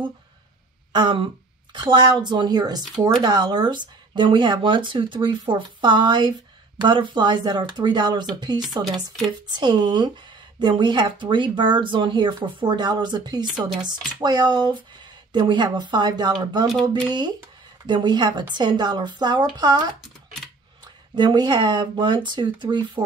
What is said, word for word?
um, clouds on here is four dollars. Then we have one, two, three, four, five butterflies that are three dollars a piece, so that's fifteen dollars. Then we have three birds on here for four dollars a piece, so that's twelve dollars. Then we have a five dollar bumblebee. Then we have a ten dollar flower pot. Then we have one, two, three, four,